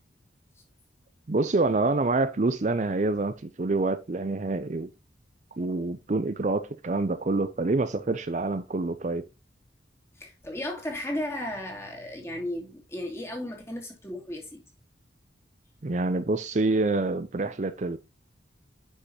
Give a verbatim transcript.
بصي، وانا انا معايا فلوس لا نهائيه زي ما انت بتقولي، وقت لا نهائي و- وبدون اجراءات والكلام ده كله، فليه ما سافرش العالم كله طيب؟ طب ايه اكتر حاجة، يعني يعني ايه اول مكان نفسك تروحه يا سيدي؟ يعني بصي، آه، برحله